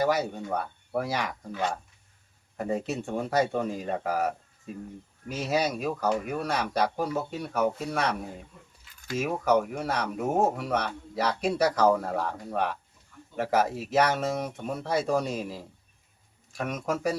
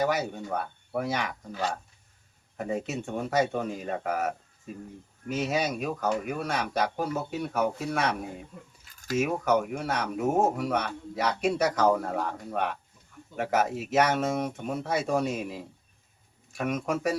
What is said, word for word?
ไว้เพิ่นว่าบ่ยากเพิ่นว่าคันได้กินสมุนไพรตัวนี้แล้วก็สิมีแห้งหิวข้าวหิวน้ำจากคนบ่กินข้าวกินน้ำนี่หิวข้าวหิวน้ำรู้เพิ่นว่าอยากกินแต่ข้าวนั่นล่ะเพิ่นว่าแล้วก็อีกอย่างนึงสมุนไพรตัวนี้นี่คันคนเป็น